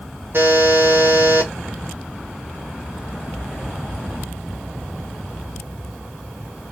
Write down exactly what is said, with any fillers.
(no speech)